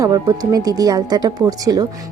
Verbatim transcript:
সবার প্রথমে দিদি আলতাটা পরছিল।